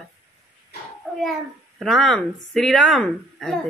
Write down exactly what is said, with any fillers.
Ram, Shri Ram.